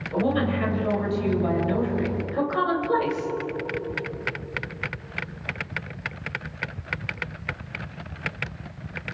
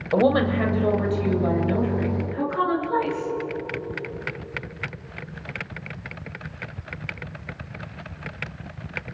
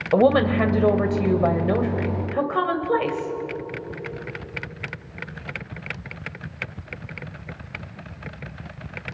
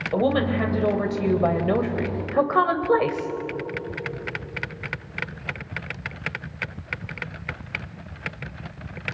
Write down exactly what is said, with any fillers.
A woman handed over to you by a notary. How commonplace!